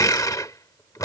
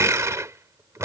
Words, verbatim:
(no speech)